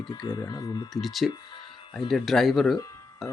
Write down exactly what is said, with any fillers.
കയറുകയാണ്. അതുകൊണ്ട് തിരിച്ച് അതിൻ്റെ ഡ്രൈവർ